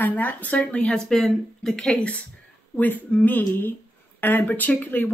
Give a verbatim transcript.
And that certainly has been the case with me, and particularly